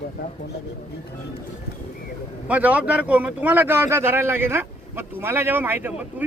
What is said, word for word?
मग जबाबदार कोण? मग तुम्हाला जबाबदार धरायला लागेल ना. मग तुम्हाला जेव्हा माहिती आहे मग तुम्ही